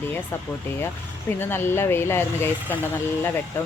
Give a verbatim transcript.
ചെയ്യുക, സപ്പോർട്ട് ചെയ്യുക. അപ്പോൾ ഇന്ന് നല്ല വെയിലായിരുന്നു ഗൈസ്, കണ്ട നല്ല വെട്ടം